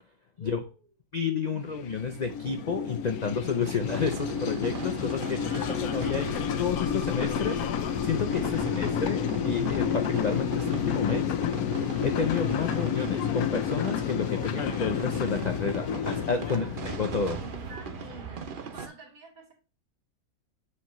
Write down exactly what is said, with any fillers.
Llevo mil y un reuniones de equipo intentando solucionar esos proyectos, cosas que no había hecho todos estos semestres. Siento que este semestre, y particularmente este último mes, he tenido más reuniones con personas que lo que he tenido todo el resto de la carrera. Con todo.